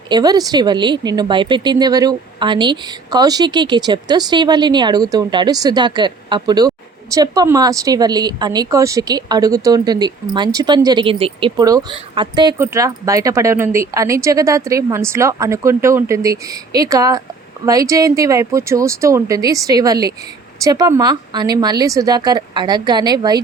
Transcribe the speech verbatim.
ఎవరు శ్రీవల్లి, నిన్ను భయపెట్టింది ఎవరు అని కౌశికికి చెప్తూ శ్రీవల్లిని అడుగుతూ ఉంటాడు సుధాకర్. అప్పుడు చెప్పమ్మా శ్రీవల్లి అని కౌశికి అడుగుతూ ఉంటుంది. మంచి పని జరిగింది, ఇప్పుడు అత్తయ్య కుట్ర బయటపడనుంది అని జగదాత్రి మనసులో అనుకుంటూ ఉంటుంది. ఇక వైజయంతి వైపు చూస్తూ ఉంటుంది శ్రీవల్లి. చెప్పమ్మా అని మళ్ళీ సుధాకర్ అడగగానే వై